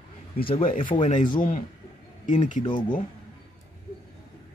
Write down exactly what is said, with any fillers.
Nikichagua F four na zoom in kidogo,